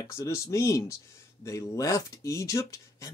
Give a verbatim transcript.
Exodus means. They left Egypt and